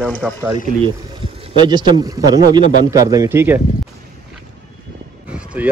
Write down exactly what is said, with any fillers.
उनका अफ्तारी के लिए। मैं जिस टाइम भरना होगी ना बंद कर देंगे, ठीक है।